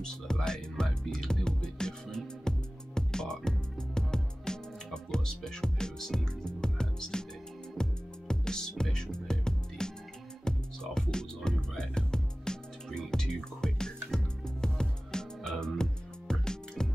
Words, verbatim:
so the lighting might be a little bit different, but I've got a special pair of sneakers in my hands today. A special pair indeed. So I thought it was only right to bring it to you quick. Um,